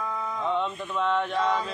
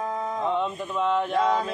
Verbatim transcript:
अहं तद्वाजामि